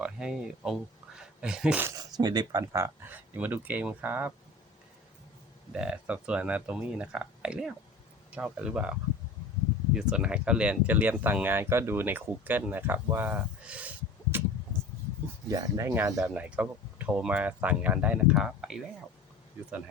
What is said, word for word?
ขอให้องค์ไม่ได้ปันผ่าอย่ามาดูเกมครับแดดสัดส่วนอนาโตมีนะครับไปแล้วชอบกันหรือเปล่าอยู่ส่วนไหนก็เรียนจะเรียนสั่งงานก็ดูใน Google นะครับว่าอยากได้งานแบบไหนก็โทรมาสั่งงานได้นะครับไปแล้วอยู่ส่วนไหน